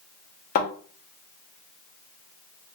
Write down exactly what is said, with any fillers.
(no speech)